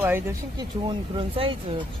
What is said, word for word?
아이들 신기 좋은 그런 사이즈